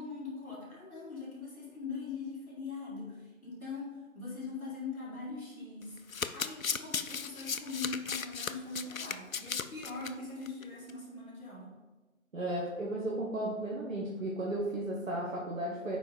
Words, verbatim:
mundo coloca, ah não, já que vocês têm dois dias de feriado, então vocês vão fazer um trabalho X. Aí os professores comunicam é pior do que se a gente tivesse uma semana de aula. É, eu, mas eu concordo plenamente, porque quando eu fiz essa faculdade foi